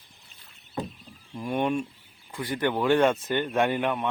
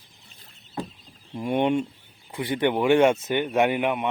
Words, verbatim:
মন খুশিতে ভরে যাচ্ছে, জানি না